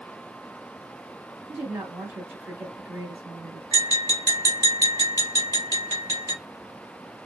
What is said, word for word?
You did not want her to forget the greatest moment of